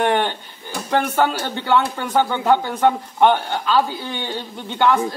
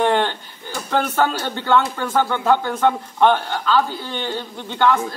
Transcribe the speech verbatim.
pension, विकलांग pension, वृद्धा pension आदि विकास